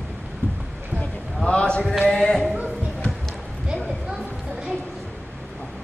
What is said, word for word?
あー、しぐねー。